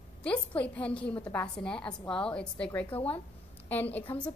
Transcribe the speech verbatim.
This playpen came with the bassinet as well. It's the Graco one, and it comes with